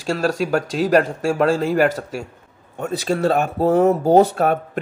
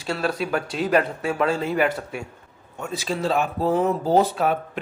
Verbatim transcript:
इसके अंदर सिर्फ बच्चे ही बैठ सकते हैं, बड़े नहीं बैठ सकते। और इसके अंदर आपको बॉस का